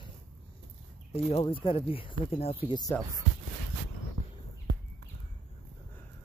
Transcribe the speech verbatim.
But you always got to be looking out for yourself.